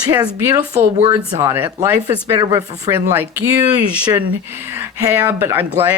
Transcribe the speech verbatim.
has beautiful words on it. Life is better with a friend like you. You shouldn't have, but I'm glad